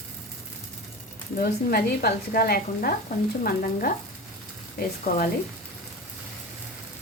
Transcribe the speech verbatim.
దోశని మరీ పలుచగా లేకుండా కొంచెం మందంగా వేసుకోవాలి.